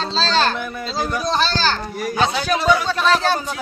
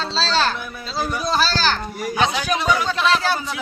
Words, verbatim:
शंभर रुपये